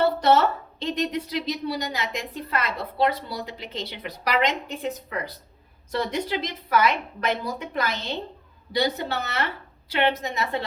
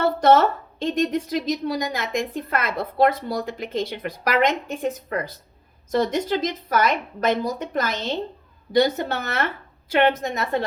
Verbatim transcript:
to, i-distribute muna natin si five. Of course, multiplication first. Parenthesis first. So, distribute five by multiplying dun sa mga terms na nasa